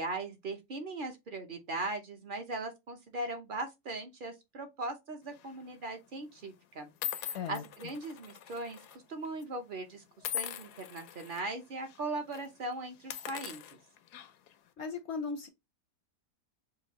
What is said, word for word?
Reais definem as prioridades, mas elas consideram bastante as propostas da comunidade científica. As Certo. grandes missões costumam envolver discussões internacionais e a colaboração entre os países. Mas e quando um